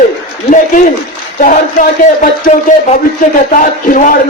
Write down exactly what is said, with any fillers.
लेकिन सहरसा के बच्चों के भविष्य के साथ खिलवाड़